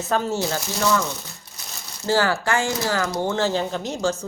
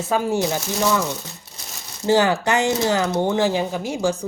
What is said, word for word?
ซ้ำนี่ล่ะพี่น้องเนื้อไก่เนื้อหมูเนื้อหยังก็มีเบิด